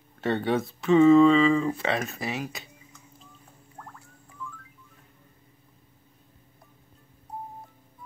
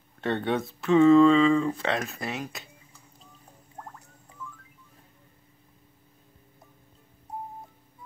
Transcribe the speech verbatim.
There goes poof, I think.